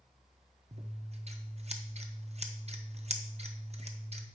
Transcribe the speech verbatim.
(no speech)